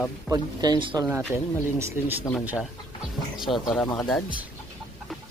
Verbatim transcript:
Pagka-install natin, malinis-linis naman siya. So tara mga dads.